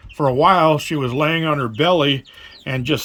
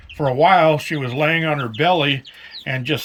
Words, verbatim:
For a while, she was laying on her belly and just